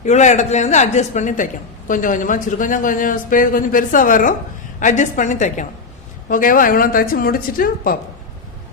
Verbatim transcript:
இவ்வளோ இடத்துல வந்து அட்ஜஸ்ட் பண்ணி தைக்கணும். கொஞ்சம் கொஞ்சமாக சிறு கொஞ்சம் கொஞ்சம் ஸ்பேஸ் கொஞ்சம் பெருசாக வரும், அட்ஜஸ்ட் பண்ணி தைக்கணும். ஓகேவா? இவ்வளோ தைச்சி முடிச்சுட்டு பார்ப்போம்.